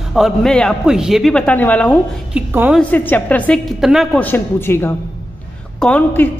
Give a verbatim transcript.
और मैं आपको ये भी बताने वाला हूं कि कौन से चैप्टर से कितना क्वेश्चन पूछेगा, कौन